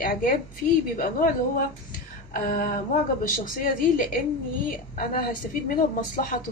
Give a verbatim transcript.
اعجاب فيه بيبقى نوع اللي هو آه معجب بالشخصيه دي لاني انا هستفيد منها بمصلحه